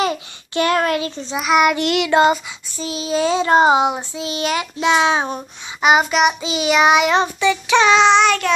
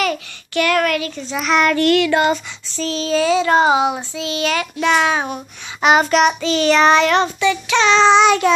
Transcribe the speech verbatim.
Hey, get ready, cause I had enough. See it all, I see it now. I've got the eye of the tiger.